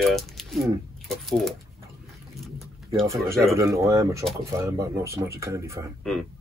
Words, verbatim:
uh, mm. a four. Yeah, I think I was ever done an I am a chocolate fan, but not so much a candy fan. Mm.